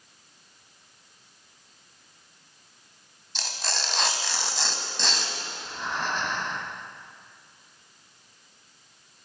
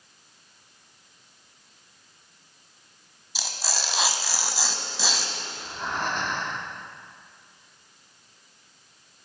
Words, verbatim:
(no speech)